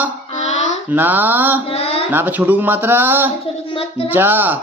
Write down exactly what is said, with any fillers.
ना ना पे छोटू की मात्रा जा।